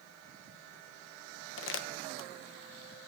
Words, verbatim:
(no speech)